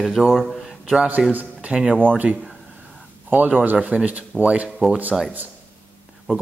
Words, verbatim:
The door, draft seals, ten year warranty. All doors are finished white both sides.